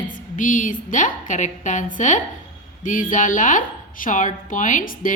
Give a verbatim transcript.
B is the correct answer. These all are short points.